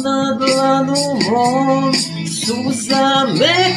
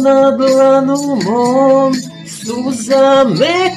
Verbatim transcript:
Nад длану мом, суза ме